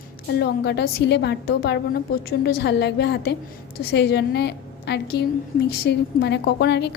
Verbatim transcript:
আর লঙ্কাটা শিলে বাটতেও পারবো না, প্রচণ্ড ঝাল লাগবে হাতে। তো সেই জন্যে আর কি মিক্সি মানে কখন আর কি